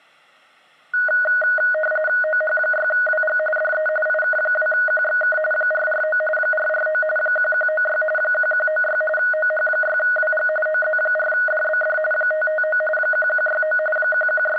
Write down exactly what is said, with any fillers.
(no speech)